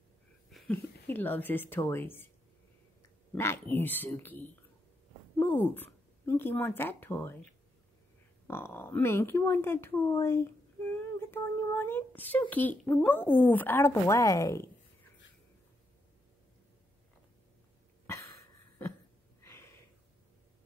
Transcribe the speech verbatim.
He loves his toys. Not you, Suki. Move. Minky wants that toy. Oh, Mink, you want that toy? Hmm, that's the one you wanted? Suki, move out of the way.